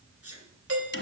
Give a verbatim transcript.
(no speech)